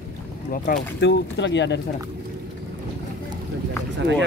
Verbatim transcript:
Dua perahu. Itu itu lagi ada di sana. Lagi ada di sana.